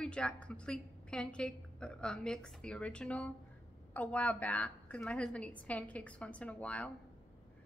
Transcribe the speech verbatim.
Jack Complete Pancake uh, Mix, the original, a while back, because my husband eats pancakes once in a while.